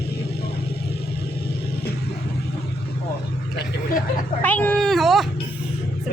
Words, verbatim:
Bang! Oh.